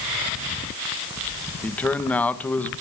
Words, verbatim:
He turned now to his